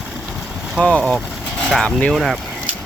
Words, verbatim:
ข้อออกสามนิ้วนะครับ